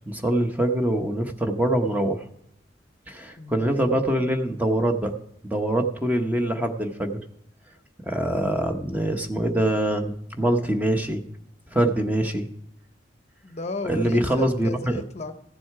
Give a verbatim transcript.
نصلي الفجر ونفطر بره ونروح. كنا نفضل بقى طول الليل دورات بقى، دورات طول الليل لحد الفجر. آه اسمه ايه ده، مالتي ماشي، فردي ماشي. ده اللي واللي يزهق بيخلص بيروح. وعايز يطلع.